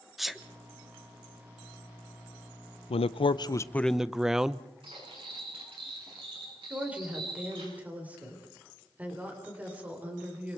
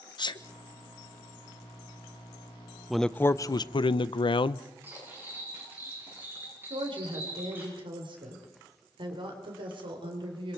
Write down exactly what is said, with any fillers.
When the corpse was put in the ground, Georgie had dandy telescopes and got the vessel under view.